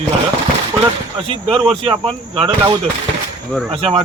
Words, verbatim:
झालं. परत अशी दरवर्षी आपण झाडं लावत असतो अशा